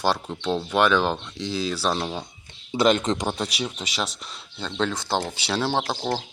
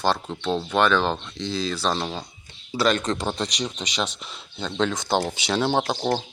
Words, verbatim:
паркою пообварював і заново дрелькою проточив, то зараз якби люфта взагалі нема такого.